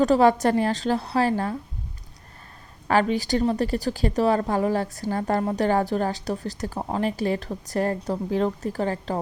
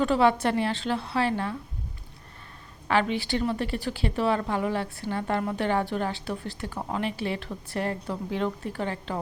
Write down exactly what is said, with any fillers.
ছোট বাচ্চা নিয়ে আসলে হয় না, আর বৃষ্টির মধ্যে কিছু খেতেও আর ভালো লাগছে না। তার মধ্যে রাজুর আসতে অফিস থেকে অনেক লেট হচ্ছে, একদম বিরক্তিকর একটা